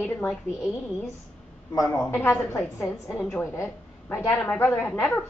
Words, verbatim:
in like the eighties. My mom. And hasn't played since and enjoyed it. My dad and my brother have never